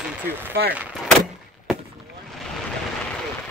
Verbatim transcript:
Three, two, fire.